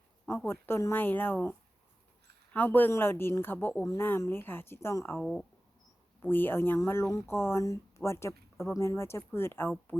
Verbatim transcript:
มาหดต้นไม้แล้วเฮาเบิ่งเราดินเขาบ่อมน้ำเลยค่ะที่ต้องเอาปุ๋ยเอาหยังมาลงก่อนว่าจะบ่แม่นว่าจะพืชเอาปุ๋ย